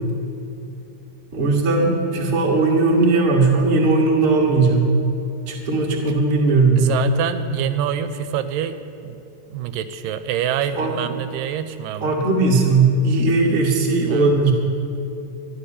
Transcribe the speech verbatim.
O yüzden FIFA oynuyorum diyemem şu an. Yeni oyununu da almayacağım. Çıktı mı çıkmadı mı bilmiyorum. Zaten yeni oyun FIFA diye mi geçiyor? A I bilmem ne diye geçmiyor mu? Farklı bir isim. E A F C olabilir.